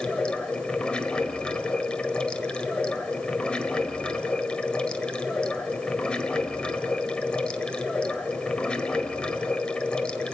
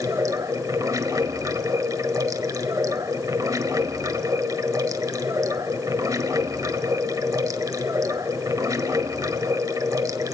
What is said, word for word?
(no speech)